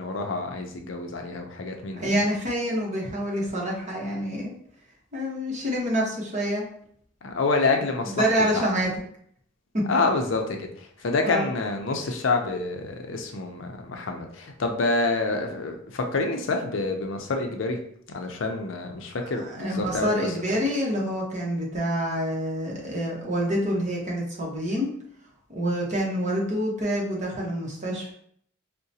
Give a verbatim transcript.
وراها عايز يتجوز عليها وحاجات من دي. يعني خاين وبيحاول يصالحها يعني، يشيل من نفسه شوية، هو لأجل داري مصلحته على بتاعته. شمعتك. اه بالظبط كده. فده كان اه آه، نص الشعب آه، اسمه م- محمد. طب آه، فكريني صح ب- بمسار إجباري علشان آه، مش فاكر بالظبط أوي مسار القصة بتاعته. إجباري اللي هو كان بتاع آه، آه، والدته اللي هي كانت صابرين، وكان والده تعب ودخل المستشفى.